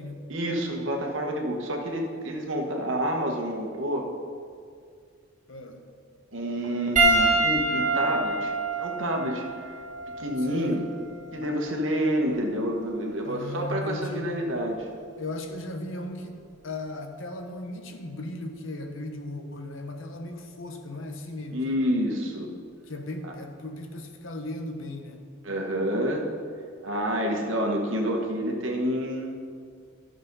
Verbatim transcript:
Isso, plataforma de book. Só que ele- eles montaram, a Amazon montou Ah, um, tipo um, um tablet. É um tablet pequenininho, sei. que daí você lê ele, entendeu? Eu- eu- Só Ah, para com essa entendi. finalidade. Eu acho que eu já vi um que a, a tela não emite um brilho que agride o olho, né? É uma tela meio fosca, não é assim meio que, Isso. que é bem, é propício para você ficar lendo bem, né? Aham. Ah, eles, ó, no Kindle aqui ele tem.